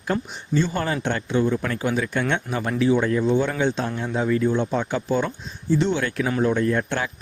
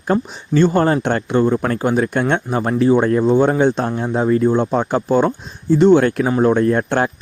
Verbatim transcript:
Come new Haaland tractor விற்பனைக்கு வந்திருக்கேங்க. நான் வண்டியோடைய விவரங்கள் தாங்க அந்த வீடியோவில் பார்க்க போகிறோம். இது வரைக்கும் நம்மளுடைய டிராக்டர்